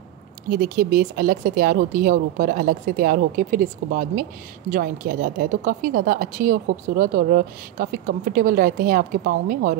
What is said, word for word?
ये देखिए बेस अलग से तैयार होती है और ऊपर अलग से तैयार होके फिर इसको बाद में जॉइन किया जाता है। तो काफ़ी ज़्यादा अच्छी और ख़ूबसूरत और काफ़ी कंफर्टेबल रहते हैं आपके पाँव में। और